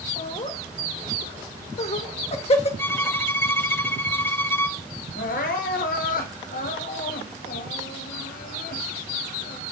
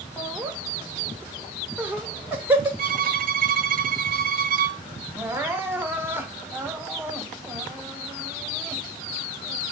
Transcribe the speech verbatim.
(no speech)